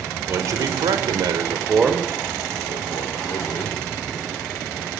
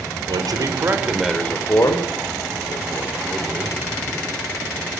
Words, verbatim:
One should be correct in matters of form.